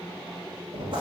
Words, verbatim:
(no speech)